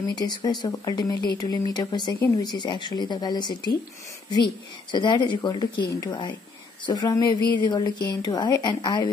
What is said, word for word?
meter square. So ultimately it will be meter per second, which is actually the velocity v. So that is equal to k into I. So from here v is equal to k into I, and I